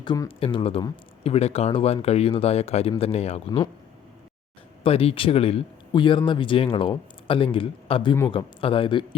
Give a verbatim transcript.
ക്കും എന്നുള്ളതും ഇവിടെ കാണുവാൻ കഴിയുന്നതായ കാര്യം തന്നെയാകുന്നു. പരീക്ഷകളിൽ ഉയർന്ന വിജയങ്ങളോ അല്ലെങ്കിൽ അഭിമുഖം, അതായത്